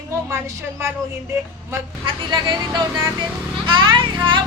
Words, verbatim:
Mo, mansion man o hindi, mag at ilagay rin daw natin, I have